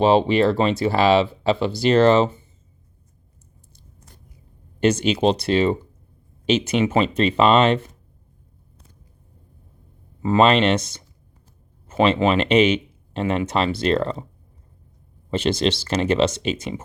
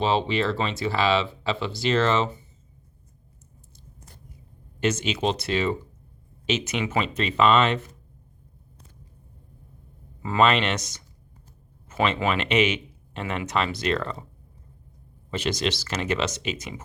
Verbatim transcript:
Well, we are going to have f of zero is equal to eighteen point three five minus zero point one eight and then times zero, which is just going to give us eighteen.